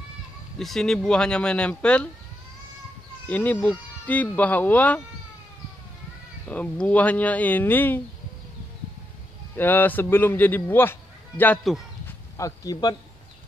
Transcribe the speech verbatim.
Di sini buahnya menempel. Ini bukti bahwa buahnya ini ya, sebelum jadi buah jatuh akibat